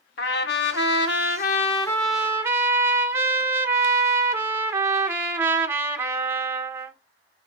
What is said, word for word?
(no speech)